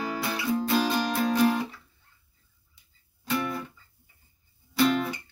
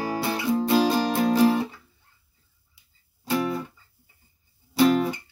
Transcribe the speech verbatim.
(no speech)